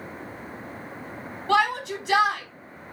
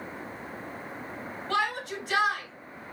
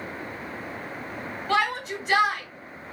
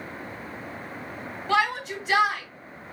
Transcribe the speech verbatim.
Why won't you die?